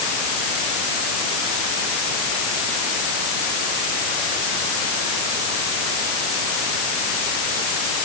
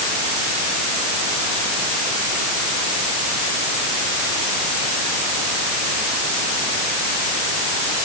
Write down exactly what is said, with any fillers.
(no speech)